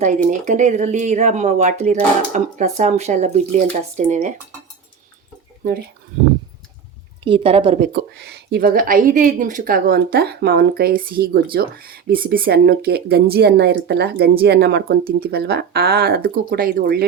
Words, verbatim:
ಹಾಕ್ತಾ ಇದ್ದೀನಿ, ಯಾಕಂದರೆ ಇದರಲ್ಲಿ ಇರೋ ವಾಟಲಿರೋ ರಸಾಂಶ ಎಲ್ಲ ಬಿಡಲಿ ಅಂತ ಅಷ್ಟೇನೆ. ನೋಡಿ ಈ ಥರ ಬರಬೇಕು. ಇವಾಗ ಐದೈದು ನಿಮಿಷಕ್ಕಾಗುವಂಥ ಮಾವಿನಕಾಯಿ ಸಿಹಿ ಗೊಜ್ಜು ಬಿಸಿ ಬಿಸಿ ಅನ್ನಕ್ಕೆ, ಗಂಜಿ ಅನ್ನ ಇರುತ್ತಲ್ಲ, ಗಂಜಿ ಅನ್ನ ಮಾಡ್ಕೊಂಡು ತಿಂತೀವಲ್ವ, ಆ ಅದಕ್ಕೂ ಕೂಡ ಇದು ಒಳ್ಳೆ